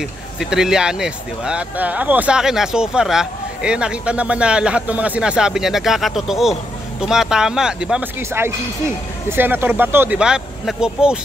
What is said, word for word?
si Trillanes, di ba? At uh, ako sa akin ha, so far ha, eh nakita naman na lahat ng mga sinasabi niya nagkakatotoo. Tumatama, di ba? Maski sa I C C, si Senator Bato, di ba? Nagpo-post